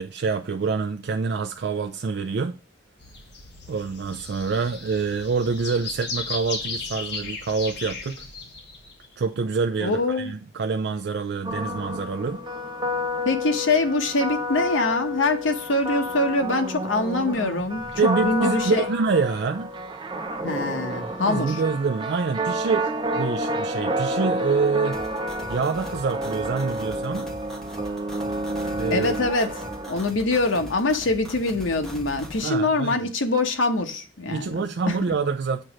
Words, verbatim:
şey yapıyor. Buranın kendine has kahvaltısını veriyor. Ondan sonra e, orada güzel bir serpme kahvaltı gibi tarzında bir kahvaltı yaptık. Çok da güzel bir yerde. Kale, Oo. kale manzaralı, deniz manzaralı. Peki şey bu şebit ne ya? Herkes söylüyor söylüyor. Ben çok anlamıyorum. Çok Şebit ünlü bir bizim şey. gözleme ya. He, hamur. Bizim gözleme. Aynen pişi değişik bir şey. Pişi e, yağda kızartılıyor zannediyorsam. E, Evet evet. Onu biliyorum ama şebiti bilmiyordum ben. Pişi ha, normal, aynen. içi boş hamur yani. İçi boş hamur yağda kızart,